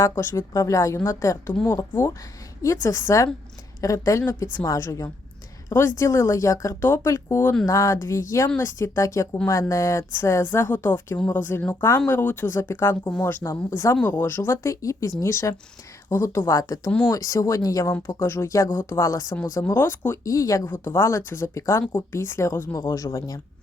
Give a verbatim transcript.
Також відправляю натерту моркву і це все ретельно підсмажую. Розділила я картопельку на дві ємності, так як у мене це заготовки в морозильну камеру. Цю запіканку можна заморожувати і пізніше готувати. Тому сьогодні я вам покажу, як готувала саму заморозку і як готувала цю запіканку після розморожування.